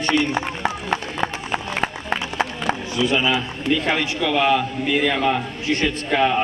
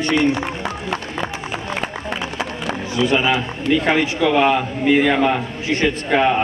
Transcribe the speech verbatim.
Zuzana Michaličková, Miriama Čišecká a